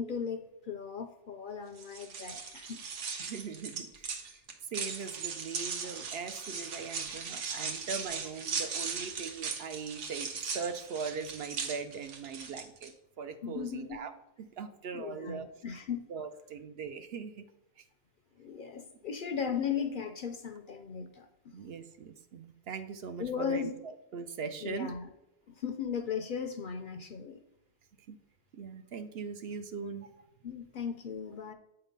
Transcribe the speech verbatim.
To like plop fall on my bed. Same as with me. The- As soon as I enter, enter my home, the only thing I like, search for is my bed and my blanket for a cozy nap after all the Yes. exhausting day. Yes. We should definitely catch up sometime later. Yes, yes. Thank you so It much for the was, insightful session. yeah. The pleasure is mine actually. Yeah, thank you. See you soon. Thank you. Bye.